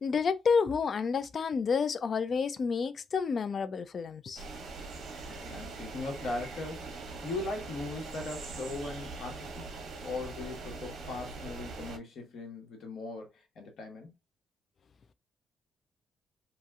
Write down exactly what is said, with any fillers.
Director who understand this always makes the memorable films. And speaking of directors, do you like movies that are slow and artistic, or do you prefer fast moving commercial film with more entertainment?